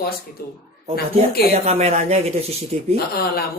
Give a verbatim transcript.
gitu. Oh, nah, mungkin ada kameranya gitu C C T V? Uh, uh, lah